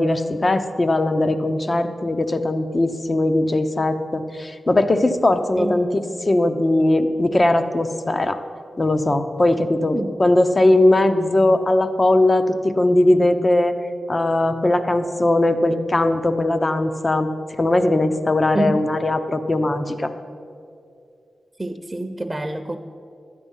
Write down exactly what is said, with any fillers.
diversi festival, andare ai concerti, mi piace tantissimo i D J set, ma perché si sforzano tantissimo di, di creare atmosfera. Non lo so, poi capito, quando sei in mezzo alla folla tutti condividete uh, quella canzone, quel canto, quella danza, secondo me si viene a instaurare Mm. un'area proprio magica. Sì, sì, che bello.